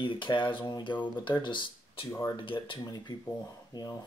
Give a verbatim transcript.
the Cavs when we go, but they're just too hard to get too many people, you know.